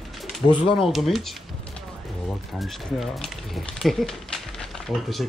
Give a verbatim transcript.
Bozulan oldu mu hiç? Oo bak tam işte. Ya. O teşekkür